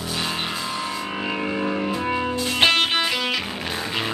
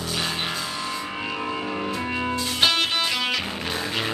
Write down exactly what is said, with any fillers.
(no speech)